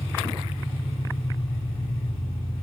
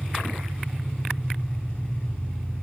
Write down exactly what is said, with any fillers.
(no speech)